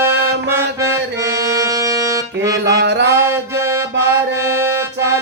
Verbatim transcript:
मगरे केला राज